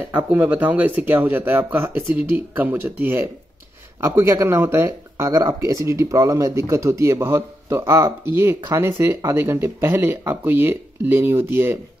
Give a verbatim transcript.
आपको मैं बताऊंगा इससे क्या हो जाता है, आपका एसिडिटी कम हो जाती है। आपको क्या करना होता है, अगर आपकी एसिडिटी प्रॉब्लम है, दिक्कत होती है बहुत, तो आप ये खाने से आधे घंटे पहले आपको ये लेनी होती है।